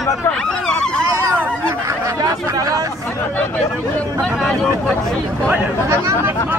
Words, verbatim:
vacances.